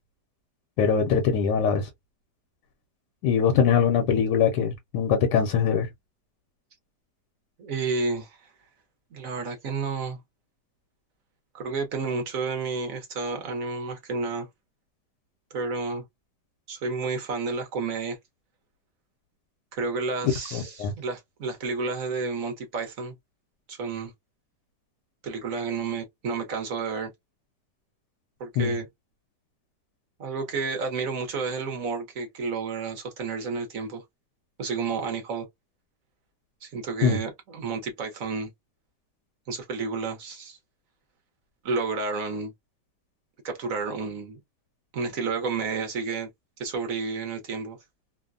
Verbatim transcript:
pero entretenido a la vez. ¿Y vos tenés alguna película que nunca te canses de ver? Y la verdad que no, creo que depende mucho de mi estado de ánimo más que nada, pero soy muy fan de las comedias. Creo que las, Disculpa. las, las películas de Monty Python son películas que no me, no me canso de ver, Mm, porque algo que admiro mucho es el humor que, que logra sostenerse en el tiempo, así como Annie Hall. Siento mm, que Monty Python en sus películas lograron capturar un, un estilo de comedia así que, que sobrevive en el tiempo.